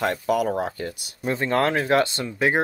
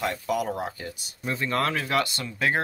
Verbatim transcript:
type bottle rockets. Moving on, we've got some bigger